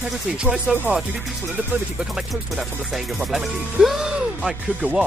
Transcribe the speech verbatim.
integrity. You try so hard to be peaceful and diplomatic, become like toast without someone saying you're problematic. I could go on.